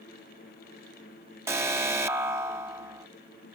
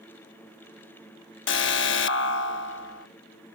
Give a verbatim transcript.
(no speech)